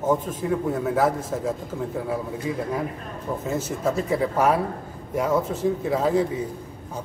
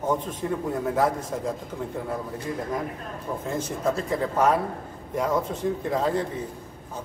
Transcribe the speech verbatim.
Otsus ini punya Mendagri saja atau Kementerian Dalam Negeri dengan provinsi, tapi ke depan ya Otsus ini tidak hanya di